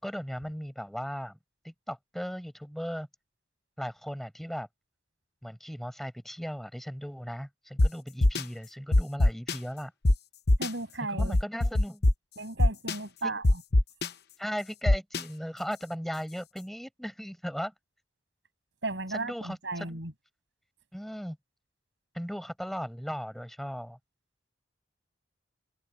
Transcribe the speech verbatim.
ก็เดี๋ยวเนี้ยมันมีแบบว่า ติ๊กต็อกเกอร์ ยูทูบเบอร์ หลายคนอะที่แบบเหมือนขี่มอไซค์ไปเที่ยวอะที่ฉันดูนะ ฉันก็ดูเป็น อี พี เลย ฉันก็ดูมาหลาย อี พี แล้วล่ะ เธอดูใคฉัรนก็ว่ามันก็น่าสนุก เบ้น ไกจินหรือเปพี่ล่า? ใช่ พี่ไกจิน เออ เขาอาจจะบรรยายเยอะไปนิด หนึ่ง แต่ว่า แต่มันกฉันน่าดูเขา สนใจฉัน ไง อืม ฉันดูเขาตลอดเลย หล่อด้วย ชอบ